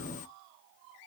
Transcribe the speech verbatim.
(no speech)